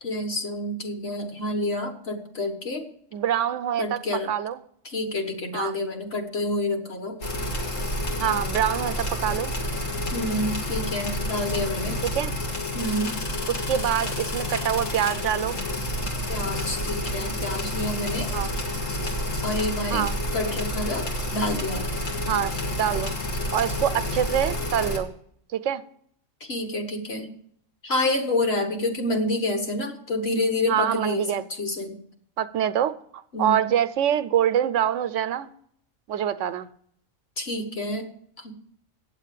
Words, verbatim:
लहसुन ठीक है, हाँ लिया कट करके। ब्राउन होने कट तक किया, पका लो। ठीक है ठीक है, डाल हाँ दिया मैंने, कट तो हो ही रखा था। हाँ, ब्राउन होने तक पका लो। हम्म ठीक है, डाल दिया मैंने। ठीक है, हम्म उसके बाद इसमें कटा हुआ प्याज डालो। प्याज ठीक है, प्याज लिया मैंने। हाँ और ये हाँ बारीक कट रखा था, डाल दिया। हाँ डालो और इसको अच्छे से तल लो। ठीक है। ठीक है ठीक है। हाँ ये हो रहा है अभी, क्योंकि मंदी गैस है ना, तो धीरे धीरे हाँ हाँ, पक रही है मंदी गैस सब चीजें। पकने दो। और हम्म जैसे ये गोल्डन ब्राउन हो जाए ना, मुझे बताना। ठीक है।